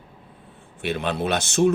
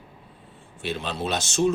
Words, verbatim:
Firman-Mu lah sulung